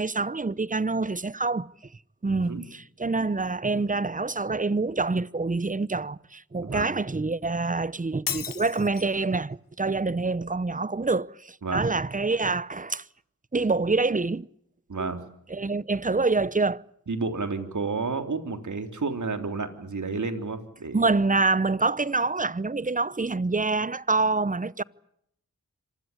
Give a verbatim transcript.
sáu nhưng mà đi cano thì sẽ không. Ừ. Cho nên là em ra đảo sau đó em muốn chọn dịch vụ gì thì em chọn. Một cái mà chị chị, chị recommend cho em nè, cho gia đình em, con nhỏ cũng được, vâng. đó là cái uh, đi bộ dưới đáy biển. Vâng. Em em thử bao giờ chưa? Đi bộ là mình có úp một cái chuông hay là đồ lặn gì đấy lên đúng không? Để... Mình uh, mình có cái nón lặn giống như cái nón phi hành gia, nó to mà nó cho